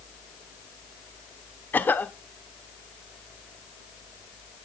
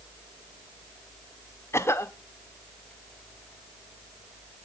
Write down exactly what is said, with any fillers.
(no speech)